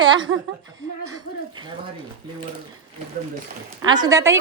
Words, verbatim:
असू द्या आता